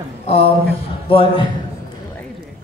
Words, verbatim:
Um, but